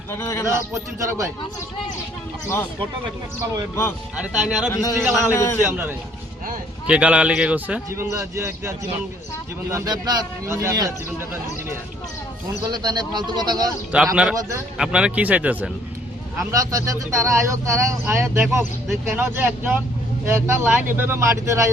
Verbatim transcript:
পশ্চিম চরক ভাই আরে তাই না আরো বেশি গালাগালি করছি আমরা রে কে গালাগালি কে করছে জীবন যে একটা জীবন জীবন দেবনাথ ইঞ্জিনিয়ার জীবন দেবনাথ ইঞ্জিনিয়ার ফোন করলে তানে ফালতু কথা কয় তো আপনারা আপনারা কি চাইতেছেন আমরা চাইতেছি তারা আয়োগ তারা আয়া দেখো কেন যে একজন একটা লাইন এভাবে মাটিতে